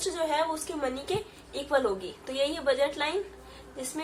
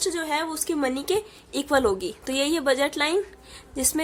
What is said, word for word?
जो है वो उसकी मनी के इक्वल होगी। तो यही है बजट लाइन जिसमें